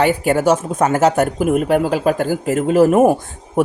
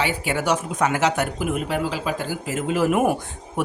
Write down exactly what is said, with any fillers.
rice కెరదోసలకు సన్నగా తరుక్కుని ఉల్లిపాయ ముక్కలు కూడా తరిగిన పెరుగులోను